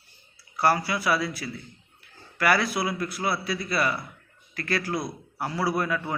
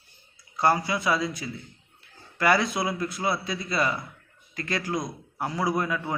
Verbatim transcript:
కాంస్యం సాధించింది. ప్యారిస్ ఒలింపిక్స్లో అత్యధిక టికెట్లు అమ్ముడుపోయినటువంటి